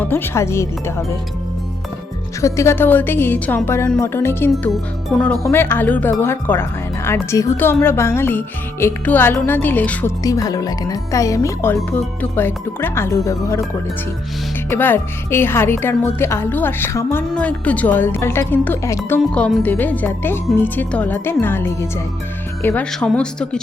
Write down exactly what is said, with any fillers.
মতন সাজিয়ে দিতে হবে। সত্যি কথা বলতে কি চম্পারন মটনে কিন্তু কোনো রকমের আলুর ব্যবহার করা হয় না, আর যেহেতু আমরা বাঙালি একটু আলু না দিলে সত্যিই ভালো লাগে না, তাই আমি অল্প একটু কয়েক টুকরা আলুর ব্যবহারও করেছি। এবার এই হাঁড়িটার মধ্যে আলু আর সামান্য একটু জল, জলটা কিন্তু একদম কম দেবে যাতে নিচে তলাতে না লেগে যায়। এবার সমস্ত কিছু